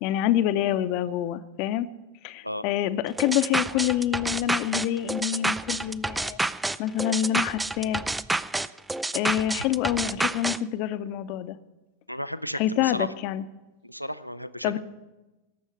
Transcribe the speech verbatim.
يعني عندي بلاوي بقى جوّه، فاهم؟ آه. آآ ب كاتبة فيها كل ال اللي أنا مضايقني وكل ال مثلًا اللي أنا حاساه. آآ حلو أوي على فكرة ممكن تجرّب الموضوع ده، أنا ما باحبش أكتب هيساعدك بصراحة، يعني. بصراحة ما باحبش طب أكتب.